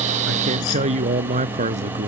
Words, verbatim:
I can't tell you all my personal